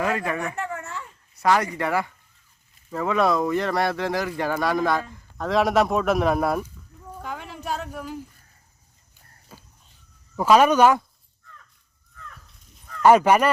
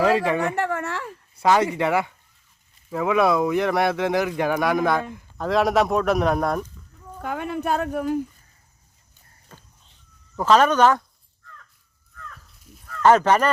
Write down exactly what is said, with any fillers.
சாதிச்சிட்டாரா எவ்வளோ உயர மேகத்துலேருந்து ஏறிச்சிட்டாரா நான் தான் அதுக்கான தான் போட்டு வந்தேன் நான் கவனம் சரக்கும் கலரு தான் அது பென